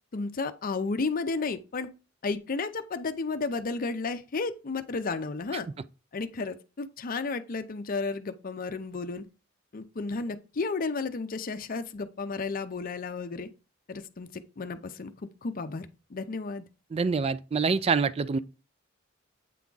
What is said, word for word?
तुमचं आवडीमध्ये नाही, पण ऐकण्याच्या पद्धतीमध्ये बदल घडलाय हे मात्र जाणवलं हां. आणि खरंच खूप छान वाटलं तुमच्याबरोबर गप्पा मारून, बोलून. अं, पुन्हा नक्की आवडेल मला तुमच्याशी अशाच गप्पा मारायला, बोलायला वगैरे. खरंच तुमचे मनापासून खूप खूप आभार. धन्यवाद. धन्यवाद. मलाही छान वाटलं तुम